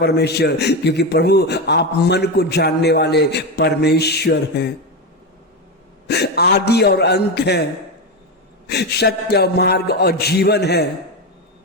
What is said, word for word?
परमेश्वर, क्योंकि प्रभु आप मन को जानने वाले परमेश्वर हैं, आदि और अंत है, सत्य मार्ग और जीवन है।